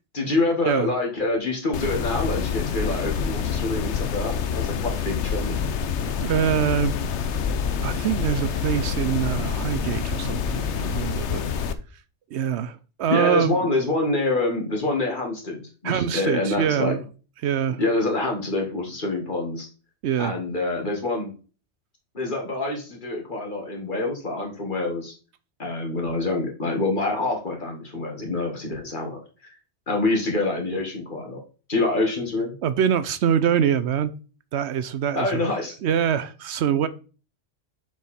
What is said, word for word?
Did you ever, yeah. like, uh, do you still do it now? Like, do you get to do, like, open water swimming and stuff like that? That was, like, quite a big trend. Uh, I think there's a place in uh, Highgate or something. Yeah. Um, yeah, there's one, there's one near, um, there's one near Hampstead. Hampstead, yeah. yeah. Like, yeah. Yeah, there's, like, the Hampstead open water swimming ponds. Yeah. And uh, there's one, there's that, but I used to do it quite a lot in Wales. Like, I'm from Wales um, when I was younger. Like, well, my half my family's from Wales, even though obviously they don't sound like. And we used to go like in the ocean quite a lot. Do you like ocean swimming? I've been up Snowdonia, man. That is that is oh nice. Yeah. So what?